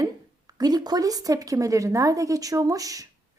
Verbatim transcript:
glikoliz tepkimeleri nerede geçiyormuş?